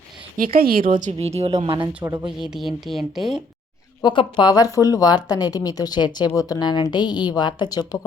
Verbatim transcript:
ఇక ఈరోజు వీడియోలో మనం చూడబోయేది ఏంటి అంటే ఒక పవర్ఫుల్ వార్త అనేది మీతో షేర్ చేయబోతున్నానండి. ఈ వార్త చెప్పుకో